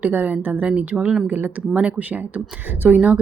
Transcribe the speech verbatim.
ಇಟ್ಟಿದ್ದಾರೆ ಅಂತಂದರೆ ನಿಜವಾಗ್ಲೂ ನಮಗೆಲ್ಲ ತುಂಬಾ ಖುಷಿ ಆಯಿತು. So inauguration